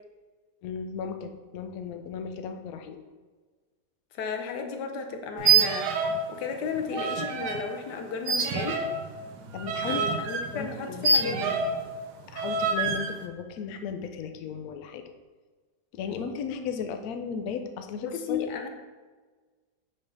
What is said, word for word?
مم، ممكن ممكن نعمل كده واحنا رايحين. فالحاجات دي برضو هتبقى معانا. وكده كده ما تقلقيش، احنا لو احنا اجرنا مكان طب ما تحاولي هنقدر نحط فيه حاجات. حاولي تقنعي مامتك وباباكي ان احنا نبات هناك يوم ولا حاجه، يعني ممكن نحجز الاوتيل ونبات. اصل فكره بصي برضه انا